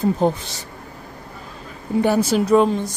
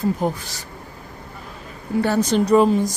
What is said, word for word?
and puffs and dancing drums.